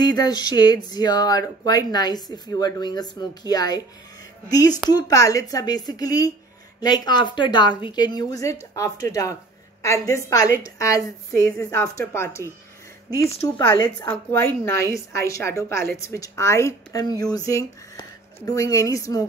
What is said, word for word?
See, the shades here are quite nice if you are doing a smoky eye. These two palettes are basically like after dark. We can use it after dark. And this palette, as it says, is after party. These two palettes are quite nice eyeshadow palettes, which I am using doing any smoky